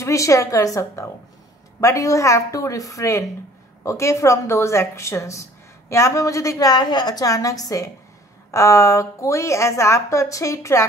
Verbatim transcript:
भी शेयर कर सकता हूँ, but you have to refrain okay from those actions. यहाँ पे मुझे दिख रहा है अचानक से आ, कोई ऐसा, आप तो अच्छे ही ट्रैक